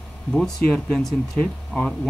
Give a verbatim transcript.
both C airplanes in thread or